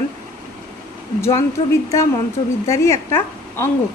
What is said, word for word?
যন্ত্রবিদ্যা মন্ত্রবিদ্যারই একটা অঙ্গ।